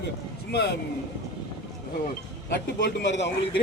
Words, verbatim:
சும்மா கட்டு போல்ட்டு மாதிரி தான் உங்களுக்கு